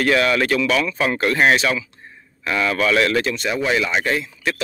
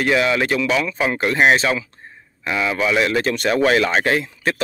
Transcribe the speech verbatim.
Bây giờ Lê Trung bón phân cử hai xong à, và Lê, Lê Trung sẽ quay lại cái tiếp tục